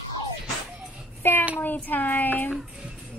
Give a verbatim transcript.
Family time.